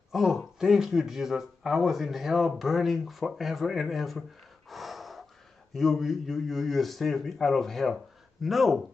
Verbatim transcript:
Oh, thank you, Jesus. I was in hell burning forever and ever. You, you, you, you saved me out of hell. No,